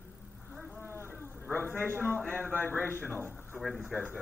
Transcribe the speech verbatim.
Rotational and vibrational. So where these guys go?